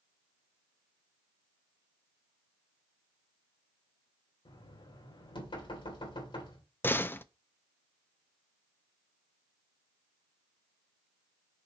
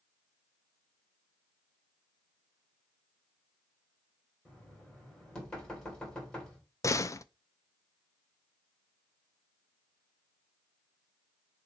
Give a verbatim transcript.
(no speech)